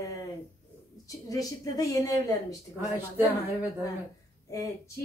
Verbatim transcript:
Reşit'le de yeni evlenmiştik o ha, zaman. İşte, evet, evet. E,